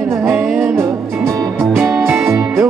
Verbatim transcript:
the hand of